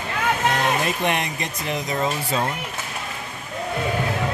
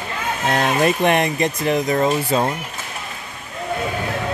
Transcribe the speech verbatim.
And Lakeland gets it out of their own zone.